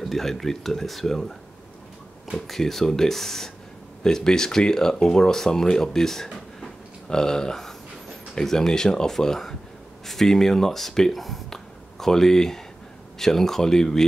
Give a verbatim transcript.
dehydrated as well. Okay, so that's that's basically an overall summary of this uh, examination of a female knot spade collie, Shetland collie with